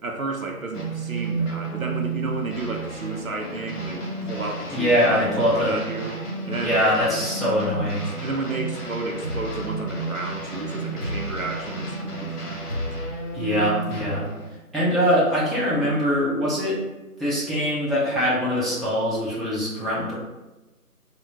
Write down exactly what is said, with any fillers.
at first like doesn't seem uh, but then when you know when they do like the suicide thing, they pull out the yeah, they pull out the then, yeah, that's so annoying. And then when they explode, it explodes the ones on the ground too, so it's like a chain reaction. Yeah, yeah. And uh, I can't remember, was it this game that had one of the skulls which was grunt